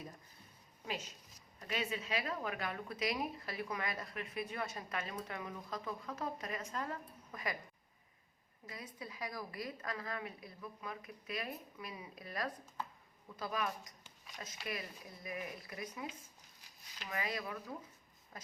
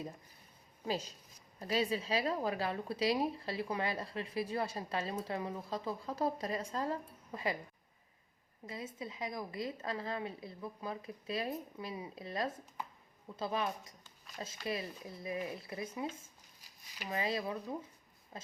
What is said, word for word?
ماشي. هجهز الحاجه وارجع لكم تاني، خليكم معايا لاخر الفيديو عشان تتعلموا تعملوه خطوه بخطوه بطريقه سهله وحلوه. جهزت الحاجه وجيت انا هعمل البوك مارك بتاعي من اللزق، وطبعت اشكال الكريسماس، ومعايا برضو